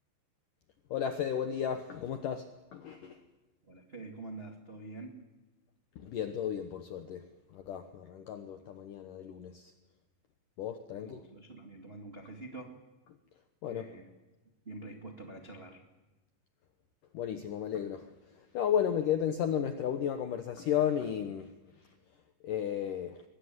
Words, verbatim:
Hola Fede, buen día, ¿cómo estás? Hola Fede, ¿cómo andás? ¿Todo bien? Bien, todo bien por suerte. Acá, arrancando esta mañana de lunes. ¿Vos, tranqui? Hermoso, yo también tomando un cafecito, Bueno, eh, bien predispuesto para charlar. buenísimo, me alegro. No, bueno, me quedé pensando en nuestra última conversación y eh,